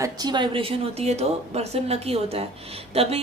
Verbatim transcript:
अच्छी वाइब्रेशन होती है तो पर्सन लकी होता है। तभी